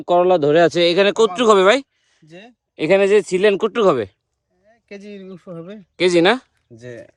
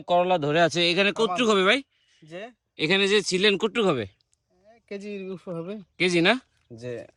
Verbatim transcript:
করলা ধরে আছে। এখানে কতটুক হবে ভাই? যে এখানে যে ছিলেন কতটুক হবে? কেজি হবে। কেজি না? যে